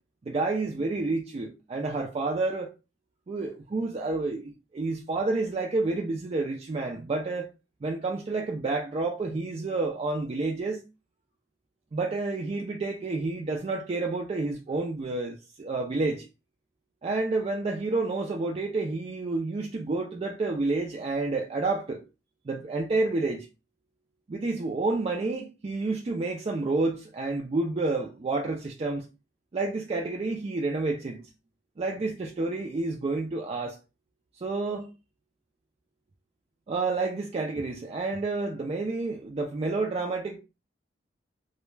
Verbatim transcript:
The guy is very rich, and her father, who who's uh, his father is like a very busy rich man, but uh, when it comes to like a backdrop, he's uh, on villages, but uh, he'll be take he does not care about his own uh, s- uh, village. And when the hero knows about it, he used to go to that uh, village and adopt the entire village. With his own money, he used to make some roads and good uh, water systems. Like this category, he renovates it. Like this, the story is going to ask. So, uh, like these categories, and uh, the maybe the melodramatic